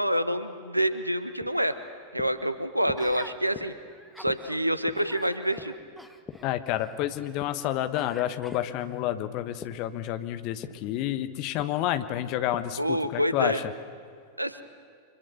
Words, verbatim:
eu não digo que não é. Eu, eu concordo, eu acho que é assim. Só que eu sempre fui mais P C um. Ai, cara, pois me deu uma saudade danada. Eu acho que eu vou baixar um emulador pra ver se eu jogo uns joguinhos desse aqui e te chamo online pra gente jogar uma disputa. O que é que tu acha?